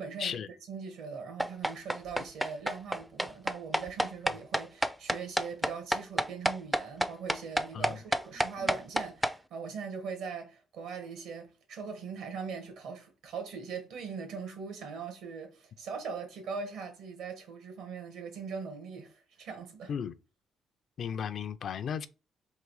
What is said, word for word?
本身也是经济学的，然后它可能涉及到一些量化的部分。但是我们在上学的时候也会学一些比较基础的编程语言，包括一些那个可视化的软件。然后我现在就会在国外的一些授课平台上面去考考取一些对应的证书，想要去小小的提高一下自己在求职方面的这个竞争能力，这样子的。嗯，明白明白。那